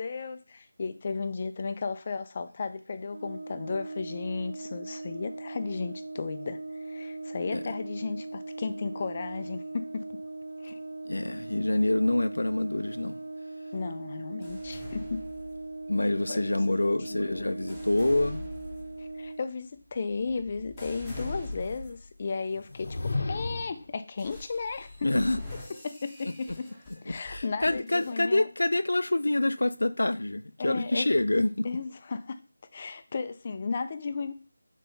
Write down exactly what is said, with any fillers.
Deus. E aí teve um dia também que ela foi assaltada e perdeu o computador. Eu falei, gente, isso, isso aí é terra de gente doida. Isso aí é, é terra de gente para quem tem coragem. É, Rio de Janeiro não é para amadores, não. Não, realmente. Mas você Pode já morou, você já visitou? Eu visitei, eu visitei duas vezes. E aí eu fiquei tipo, é, é quente, né? Nada cadê, de cadê, ruim. Cadê, cadê aquela chuvinha das quatro da tarde? Que hora é, que chega? É, exato. Assim, nada de ruim